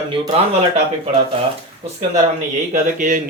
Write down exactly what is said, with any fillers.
neutron वाला topic पढ़ा था, उसके अंदर हमने यही कहा था कि